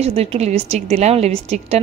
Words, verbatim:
শুধু একটু লিপস্টিক দিলাম, লিপস্টিকটা